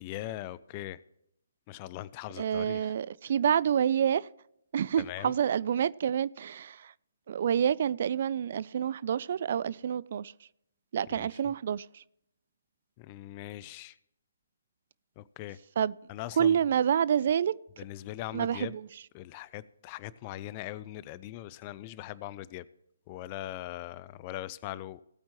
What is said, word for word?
ياه! أوكي، ما شاء الله أنتِ حافظة التواريخ. آآ في بعده وياه تمام. حافظة الألبومات كمان، وياه كان تقريبًا ألفين وحداشر أو ألفين واتناشر، لأ كان ألفين ماشي. وحداشر. ماشي. أوكي. أنا فكل أصلًا ما بعد ذلك بالنسبة لي ما عمرو دياب باحبوش. الحاجات حاجات معيّنة أوي من القديمة، بس أنا مش باحب عمرو دياب ولا ولا باسمع له